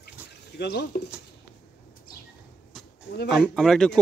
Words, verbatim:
আমরা একটু